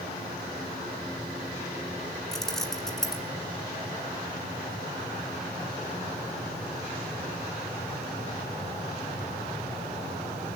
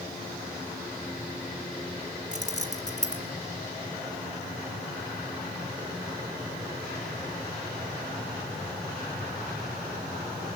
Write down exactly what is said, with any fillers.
(no speech)